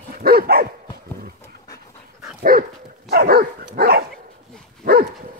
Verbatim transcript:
Bisous.